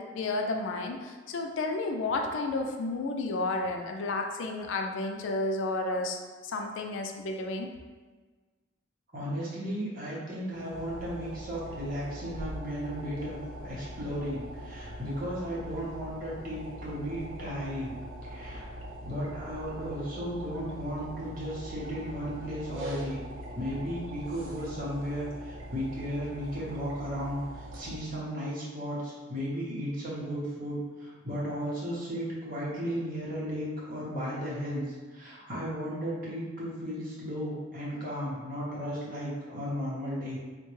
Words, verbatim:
clear the mind. So tell me what kind of mood you are in, relaxing, adventures, or uh, s- something is between. Honestly, I think I want a mix of relaxing and then a bit of exploring because I don't want the trip to be tiring. But I al- also don't want to just sit in one place all day. Maybe we could go somewhere we care, we can walk around, see some nice spots, maybe eat some good food, but also sit quietly near a lake or by the hills. I want the trip to feel slow and calm, not rushed like our normal day.